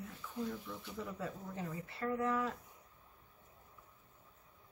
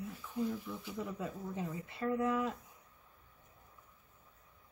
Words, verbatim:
That corner broke a little bit. We're going to repair that.